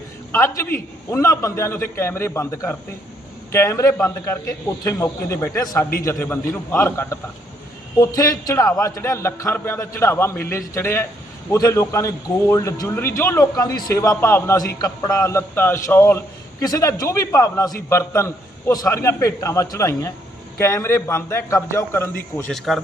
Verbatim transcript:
ਅੱਜ भी उन्होंने बंदियां ने उत्थे कैमरे बंद करते, कैमरे बंद करके उत्थे मौके ते बैठे साडी जथेबंदी नूं बाहर कढ़ता। उत्थे चढ़ावा चढ़िया, लखां रुपया का चढ़ावा मेले च चढ़िया। उत्थे लोगों ने गोल्ड ज्वेलरी, जो लोगों की सेवा भावना सी, कपड़ा लत्ता शॉल, किसी का जो भी भावना सी, बर्तन, वो सारियां भेटावां चढ़ाईयां। कैमरे बंद है, कब्जा करने की कोशिश कर